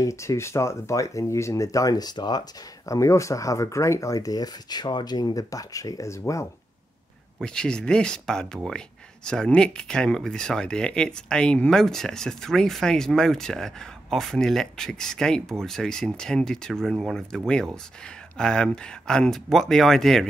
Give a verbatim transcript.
to start the bike than using the Dynastart, and we also have a great idea for charging the battery as well, which is this bad boy. So Nick came up with this idea. It's a motor, it's a three-phase motor off an electric skateboard, so it's intended to run one of the wheels. Um, and what the idea